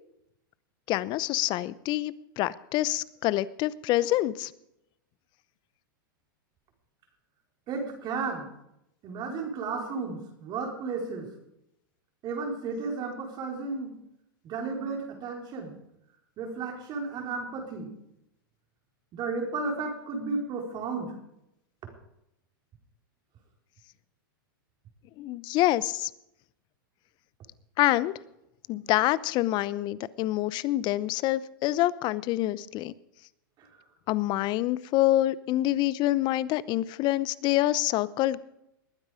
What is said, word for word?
Can a society practice collective presence? It can. Imagine classrooms, workplaces, even cities emphasizing deliberate attention, reflection, and empathy. The ripple effect could be profound. Yes, and that's remind me the emotion themselves is a continuously. A mindful individual might the influence their circle